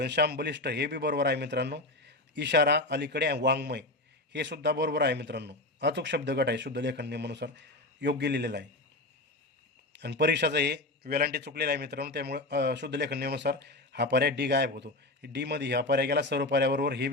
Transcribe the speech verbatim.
घनश्याम बलिष्ठ हे बी बरोबर आहे मित्रांनो. इशारा, अलीकडे, वाङ्मय हे सुद्धा बरोबर आहे मित्रांनो. अचूक शब्दगट आहे शुद्ध लेखन नियमानुसार योग्य लिहिलेलं आहे. आणि परीक्षाचं हे वेलांटी चुकलेलं आहे मित्रांनो, त्यामुळे शुद्ध लेखन नियमानुसार हा पर्याय डी गायब होतो. डी मध्ये हा पर्याय गेला, सर्व पर्यायाबरोबर हे